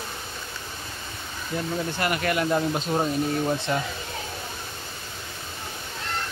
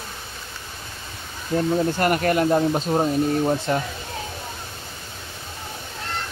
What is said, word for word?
Yan, maganda sana, kaya lang daming basurang iniiwan sa